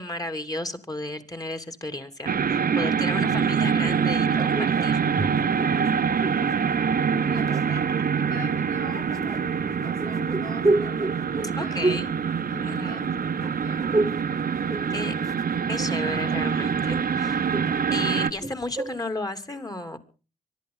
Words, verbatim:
Maravilloso poder tener esa experiencia, poder tener una familia grande y compartir. La piscina porque teníamos bastante, hacíamos dos kilómetros Okey, y realmente qué qué chévere realmente. ¿Y y hace mucho que no lo hacen o?